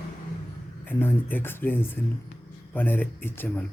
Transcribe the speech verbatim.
enoñ experience pane re ichamal